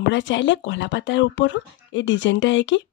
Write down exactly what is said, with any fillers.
তোমরা চাইলে কলা পাতার উপরও এই ডিজাইনটা এঁকে